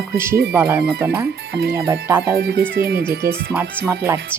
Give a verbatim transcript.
খুশি বলার মতো না। আমি আবার টাতাও দিতেছি, নিজেকে স্মার্ট স্মার্ট লাগছে।